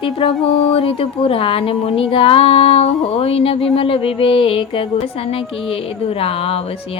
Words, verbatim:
प्रभु ऋतु पुराण मुनि गाव, होई न विमल विवेक गुरसन किए दुराव।